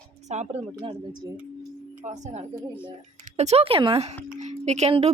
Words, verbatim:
சாப்பிட்றது மட்டும்தான் இருந்துச்சு. ஃபாஸ்ட்டாக நடக்கவே இல்லை. இட்ஸ் ஓகேம்மா, we can do